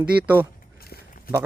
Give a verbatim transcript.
dito. Baka